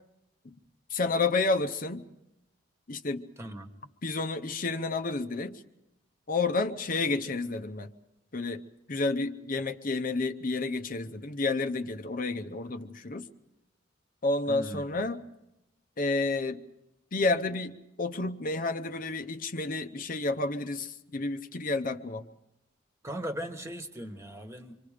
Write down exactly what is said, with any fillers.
sen arabayı alırsın. İşte Tamam. biz onu iş yerinden alırız direkt. Oradan şeye geçeriz dedim ben. Böyle güzel bir yemek yemeli bir yere geçeriz dedim. Diğerleri de gelir, oraya gelir, orada buluşuruz. Ondan Hmm. sonra eee, bir yerde bir oturup meyhanede böyle bir içmeli bir şey yapabiliriz gibi bir fikir geldi aklıma. Kanka ben şey istiyorum ya. Ben